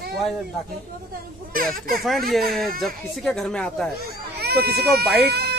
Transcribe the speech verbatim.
तो फ्रेंड, ये जब किसी के घर में आता है तो किसी को बाइट